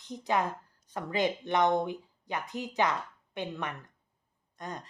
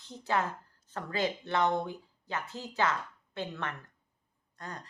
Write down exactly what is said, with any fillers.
ที่จะสำเร็จเราอยากที่จะเป็นมันอ่า